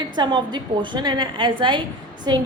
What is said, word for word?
some of the portion, and as I saying